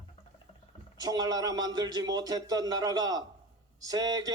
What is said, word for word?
총알 하나 만들지 못했던 나라가 세계